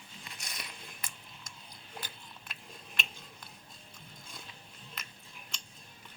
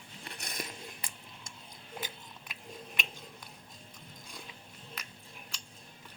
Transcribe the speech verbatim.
(no speech)